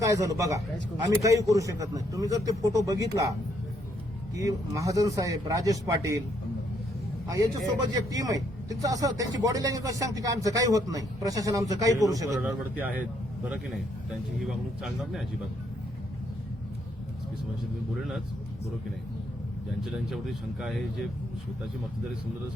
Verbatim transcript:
काय झालं बघा, आम्ही काही करू शकत नाही. तुम्ही जर ते फोटो बघितला की महाजन साहेब, राजेश पाटील यांच्यासोबत जी टीम आहे त्यांचं असं त्यांची बॉडी लँग्वेज सांगते की आमचं काही होत नाही, प्रशासन आमचं काही करू शकत नाही. आहेत बरं की नाही, त्यांची ही वागणूक चालणार नाही अजिबात. बोलेलच बरोबर की नाही, ज्यांच्या ज्यांच्यावरती शंका आहे, जे स्वतःची मतदारी समजत